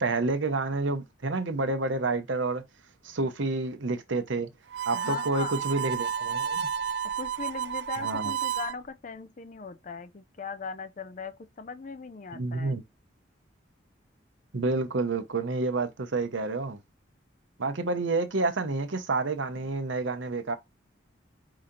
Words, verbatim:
पहले के गाने जो थे ना कि बड़े बड़े राइटर और सूफी लिखते थे, अब तो कोई कुछ भी लिख देता है। वो कुछ भी लिख देता है, कुछ हाँ। उनको गानों का सेंस ही नहीं होता है कि क्या गाना चल रहा है, कुछ समझ में भी नहीं आता है। हम्म, बिल्कुल बिल्कुल, नहीं ये बात तो सही कह रहे हो। बाकी पर ये है कि ऐसा नहीं है कि सारे गाने नए गाने बेकार